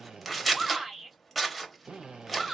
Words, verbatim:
(no speech)